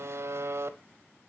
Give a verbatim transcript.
(no speech)